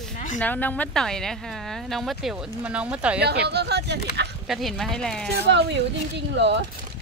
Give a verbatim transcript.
น้องน้องมะต่อยนะคะน้องมะติ๋วมาน้องมะต่อยก็เก็บกระถินมาให้แล้วชื่อบาวิวจริงๆเหรอ